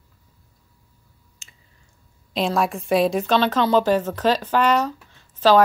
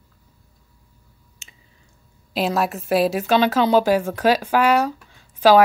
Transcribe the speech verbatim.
And like I said, it's going to come up as a cut file.